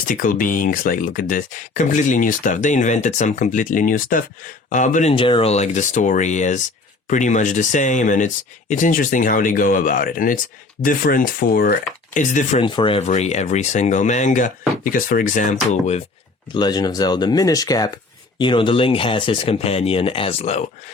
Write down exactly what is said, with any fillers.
mystical beings, like, look at this, completely new stuff. They invented some completely new stuff, uh, but in general, like, the story is pretty much the same, and it's it's interesting how they go about it, and it's different for it's different for every every single manga, because, for example, with Legend of Zelda Minish Cap, you know, the Link has his companion Aslo.